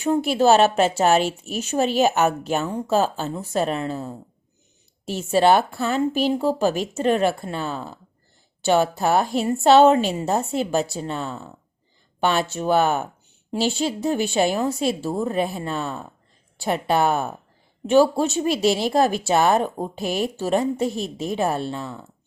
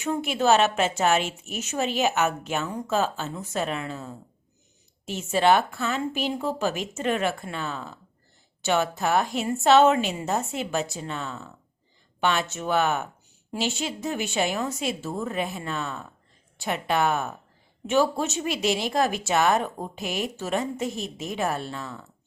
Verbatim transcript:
के द्वारा प्रचारित ईश्वरीय आज्ञाओं का अनुसरण। तीसरा, खान पीन को पवित्र रखना। चौथा, हिंसा और निंदा से बचना। पांचवा, निषिद्ध विषयों से दूर रहना। छठा, जो कुछ भी देने का विचार उठे तुरंत ही दे डालना।